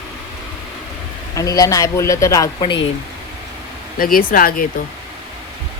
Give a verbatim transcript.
आणि हिला नाही बोललं तर राग पण येईल, लगेच राग येतो.